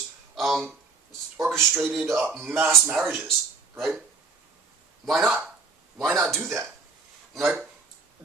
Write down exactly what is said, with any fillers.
um, orchestrated uh, mass marriages, right? Why not? Why not do that, right?